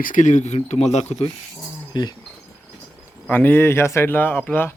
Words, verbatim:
Mix केलेली होती तुम्हाला दाखवतोय हे. आणि ह्या साईडला आपला